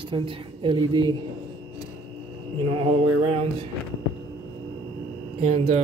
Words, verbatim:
L E D, you know, all the way around, and uh,